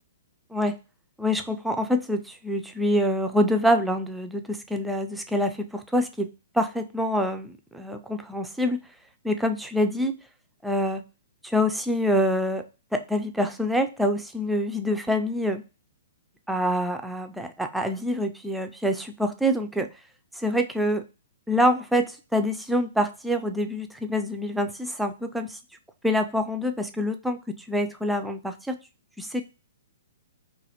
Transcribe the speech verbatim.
Ouais, ouais, je comprends. En fait, heu, tu tu lui es, heu, redevable, hein, de de de ce qu'elle a de ce qu'elle a fait pour toi, ce qui est parfaitement, hem, heu, compréhensible. Mais comme tu l'as dit, heu, tu as aussi, heu, ta ta vie personnelle, tu as aussi une vie de famille, heu, à à, bah, à à vivre et puis, heu, puis à supporter. Donc, heu, c'est vrai que là, en fait, ta décision de partir au début du trimestre deux mille vingt-six, c'est un peu comme si tu coupais la poire en deux parce que le temps que tu vas être là avant de partir, tu tu sais